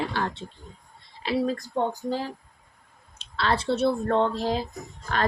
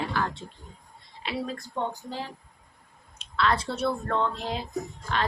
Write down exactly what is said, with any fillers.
आ चुकी है। And mix box में आज का जो व्लॉग है, आज